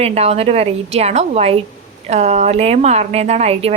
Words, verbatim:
ഉണ്ടാവുന്നൊരു വെറൈറ്റിയാണ് വൈറ്റ് ലേ മാറിനെന്നാണ് ഐഡിയ